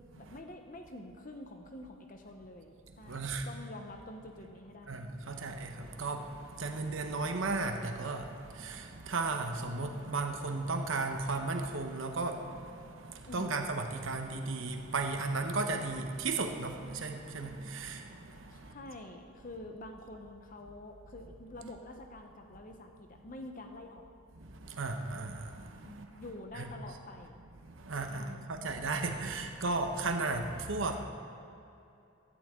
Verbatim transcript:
ไม่ได้ไม่ถึงครึ่งของครึ่งของเอกชนเลยต้องยอมรับตรงจุดๆนี้ให้ได้เข้าใจครับก็จะเงินเดือนน้อยมากแต่ก็ถ้าสมมติบางคนต้องการความมั่นคงแล้วก็ต้องการสวัสดิการดีๆไปอันนั้นก็จะดีที่สุดเนาะใช่ใช่ไหมใช่คือบางคนเขาคือระบบราชการกับรัฐวิสาหกิจอะไม่มีการไล่ออกอ่าอยู่ได้ตลอดไปอ่าเข้าใจได้ก็ขนาดพวก